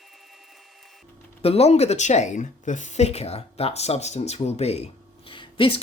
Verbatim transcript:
The longer the chain, the thicker that substance will be. This